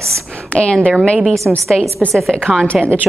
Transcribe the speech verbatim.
And there may be some state-specific content that you'll